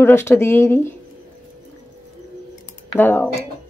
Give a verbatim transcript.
রসটা দিয়েই দিই, দাঁড়াও।